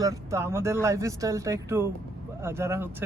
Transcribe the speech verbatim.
তো আমাদের লাইফস্টাইলটা একটু যারা হচ্ছে